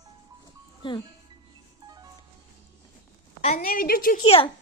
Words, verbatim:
Tamam. Anne video çekiyor.